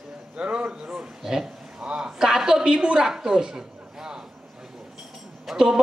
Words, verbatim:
જરૂર જરૂર હે કા તો બીબુ રાખતો હશે તો